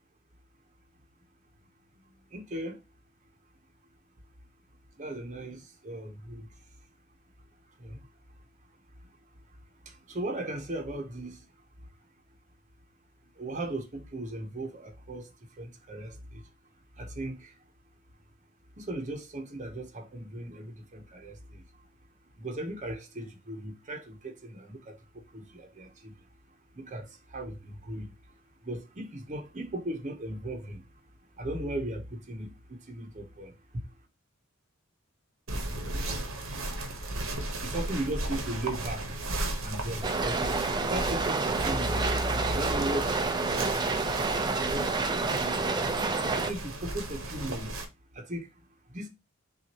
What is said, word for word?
Okay, that's a nice, uh, good thing. So what I can say about this, or how does purpose evolve across different career stage? I think this one is just something that just happened during every different career stage. Because every career stage you go, you try to get in and look at the purpose you have been achieving. Look at how it's been going. Because if it's not, if purpose is not evolving, I don't know why we are putting it putting it up on. It's something we just need to look back and just that's what I think the purpose of human. I think this